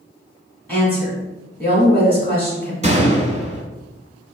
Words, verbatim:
Answer. The only way this question can be